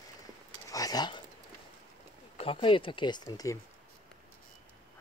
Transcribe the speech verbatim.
А, да? Как это кестен, Тим?